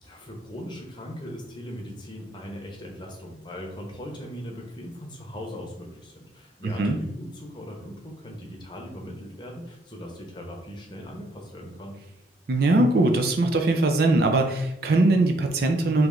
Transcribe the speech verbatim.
Ja, für chronische Kranke ist Telemedizin eine echte Entlastung, weil Kontrolltermine bequem von zu Hause aus möglich sind. Werte wie Mhm. Blutzucker oder Blutdruck können digital übermittelt werden, sodass die Therapie schnell angepasst werden kann. Ja, gut, das macht auf jeden Fall Sinn. Aber können denn die Patientinnen